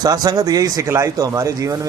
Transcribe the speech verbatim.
सत्संगत यही सिखलाई तो हमारे जीवन में